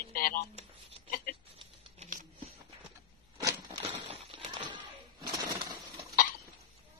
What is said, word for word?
pera.